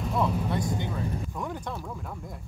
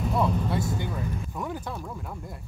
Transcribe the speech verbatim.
Oh, nice stingray. For a limited time, Roman, I'm next.